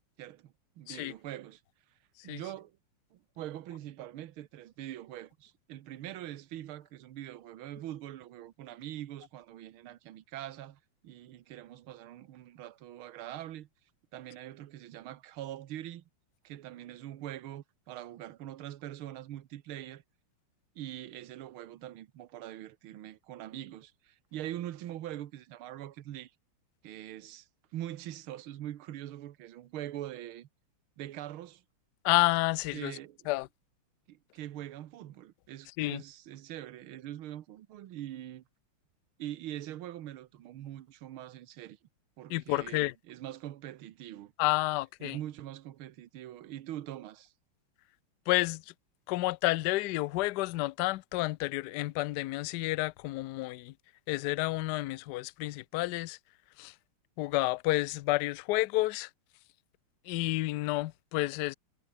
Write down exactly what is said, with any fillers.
¿cierto? Sí, Videojuegos. sí, sí. Yo juego principalmente tres videojuegos. El primero es FIFA, que es un videojuego de fútbol, lo juego con amigos cuando vienen aquí a mi casa y, y queremos pasar un, un rato agradable. También hay otro que se llama Call of Duty, que también es un juego para jugar con otras personas, multiplayer, y ese lo juego también como para divertirme con amigos. Y hay un último juego que se llama Rocket League, que es muy chistoso, es muy curioso porque es un juego de, de carros Ah, sí, lo he que, escuchado. que juegan fútbol. Es, Sí, es, es chévere, ellos juegan fútbol y, y, y ese juego me lo tomo mucho más en serio ¿y por porque qué? es más competitivo, Ah, es ok. mucho más competitivo. ¿Y tú, Tomás? Pues como tal de videojuegos, no tanto. Anterior, en pandemia sí era como muy, ese era uno de mis juegos principales. Jugaba pues varios juegos y no, pues